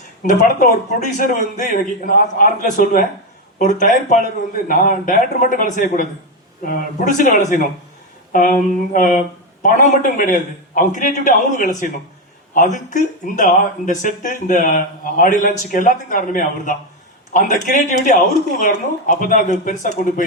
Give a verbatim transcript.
இந்த படத்தை ஒரு ப்ரொடியூசர் வந்து எனக்கு நான் ஆரம்பத்தில் சொல்லுவேன், ஒரு தயாரிப்பாளர் வந்து நான் டைரக்டர் மட்டும் வேலை செய்யக்கூடாது, ப்ரொடியூசர் வேலை செய்யணும். பணம் மட்டும் கிடையாது, அவங்க கிரியேட்டிவிட்டி அவங்களும் வேலை செய்யணும். அதுக்கு இந்த இந்த செட்டு இந்த ஆடியோ லான்ச்சுக்கு எல்லாத்துக்கும் காரணமே அவர் தான். அந்த கிரியேட்டிவிட்டி அவருக்கும் வரணும், அப்பதான் அது பெருசா கொண்டு போய்